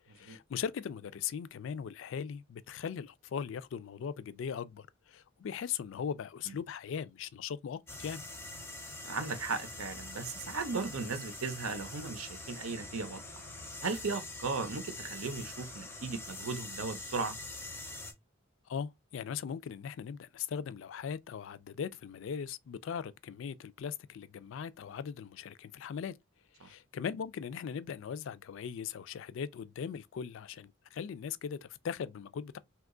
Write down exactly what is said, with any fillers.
مشاركة المدرسين كمان والأهالي بتخلي الأطفال ياخدوا الموضوع بجدية أكبر، وبيحسوا إن هو بقى إمم. أسلوب حياة مش نشاط مؤقت يعني. عندك حق فعلًا، بس ساعات برضه الناس بتزهق لو هم مش شايفين أي نتيجة واضحة. هل في أفكار ممكن تخلّيهم يشوفوا نتيجة مجهودهم دوّة بسرعة؟ آه يعني مثلا ممكن إن إحنا نبدأ نستخدم لوحات أو عدادات في المدارس بتعرض كمية البلاستيك اللي اتجمعت أو عدد المشاركين في الحملات. صح. كمان ممكن إن إحنا نبدأ نوزع جوائز أو شهادات قدام الكل عشان نخلي الناس كده تفتخر بالمجهود بتاعهم.